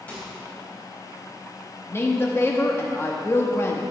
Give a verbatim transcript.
Name the favor, and I will grant it.